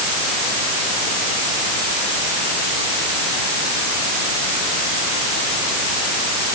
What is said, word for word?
(no speech)